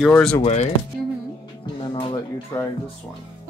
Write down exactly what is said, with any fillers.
yours away, mm-hmm. and then I'll let you try this one.